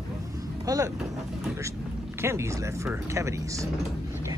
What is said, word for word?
Oh look, there's candies left for cavities. Yeah.